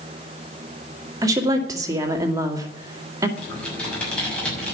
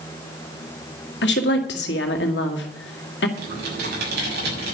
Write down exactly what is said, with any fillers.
I should like to see Anna in love. And